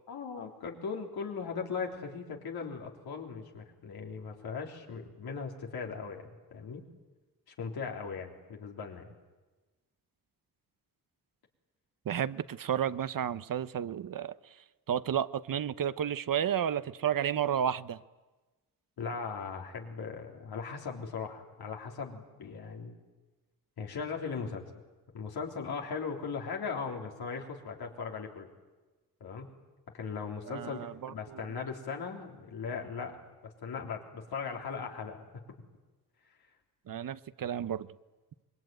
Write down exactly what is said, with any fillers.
آه، كرتون كله حاجات لايت خفيفة كده للأطفال، مش مح... يعني ما فيهاش م- منها استفادة أوي يعني، فاهمني؟ مش ممتعة أوي يعني بالنسبة لنا يعني. تحب تتفرج مثلا على مسلسل آه، تقعد تلقط منه كده كل شوية، ولا تتفرج عليه مرة واحدة؟ لا، أحب على حسب بصراحة، على حسب يعني. يعني شغفي للمسلسل. المسلسل اه حلو وكل حاجة، اه بس أنا يخلص وبعد كده أتفرج عليه كله. تمام. لكن لو مسلسل أه برضو. بستناه بالسنة، لا لا بستناه، بت- بتفرج على حلقة حلقة. أه نفس الكلام برضو.